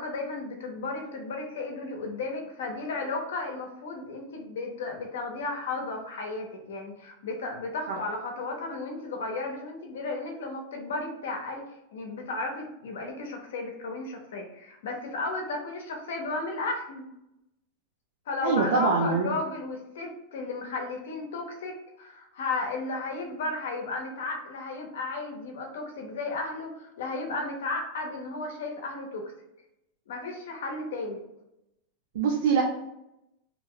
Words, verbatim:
دايما بتكبري بتكبري تلاقي دولي قدامك، فدي العلاقة المفروض انت بت... بتاخديها حذر في حياتك يعني. بت... بتاخدوا صح. على خطواتها من وانت صغيرة مش وانت كبيرة، لانك لما بتكبري بتعقلي يعني، بتعرفي يبقى ليكي شخصية، بتكوني شخصية. بس في اول تكوين الشخصية بيبقى من الاهل. فلو ايوه طبعا. علاقة الراجل والست اللي مخلفين توكسيك، ه... اللي هيكبر هيبقى متعقل، هيبقى عايز يبقى توكسيك زي اهله، لا هيبقى متعقد ان هو شايف اهله توكسيك. مفيش حل تالت. بصي،